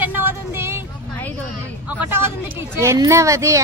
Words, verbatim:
ఎన్నవది ఉంది? ఐదవది. ఒకటవది ఉంది టీచర్. ఎన్నవది?